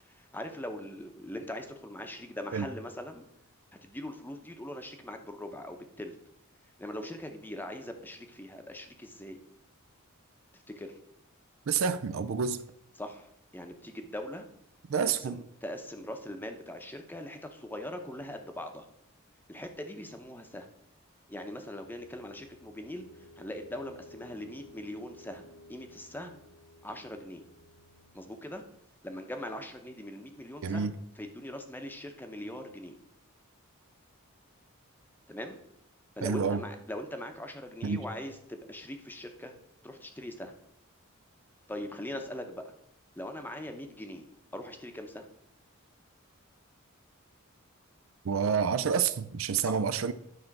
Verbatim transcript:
عارف لو اللي انت عايز تدخل معاه شريك ده محل مثلا، هتديله الفلوس دي وتقول له انا شريك معاك بالربع او بالتلت. انما لو شركه كبيره عايز ابقى شريك فيها، ابقى شريك ازاي تفتكر؟ بسهم او بجزء. صح، يعني بتيجي الدوله تقسم باسهم. تقسم راس المال بتاع الشركه لحتت صغيره كلها قد بعضها. الحته دي بيسموها سهم. يعني مثلا لو جينا نتكلم على شركه موبينيل، هنلاقي الدوله مقسماها ل مية مليون سهم، قيمه السهم عشرة جنيه. مظبوط كده؟ لما نجمع ال عشرة جنيه دي من ال مية مليون جميل. سهم فيدوني راس مال الشركه مليار جنيه. تمام؟ فلو حلو انت قوي. مع... لو انت معاك عشرة جنيه وعايز تبقى شريك في الشركه، تروح تشتري سهم. طيب خليني اسالك بقى، لو انا معايا مية جنيه اروح اشتري كام سهم؟ و10 اسهم، مش السهم ب عشرة.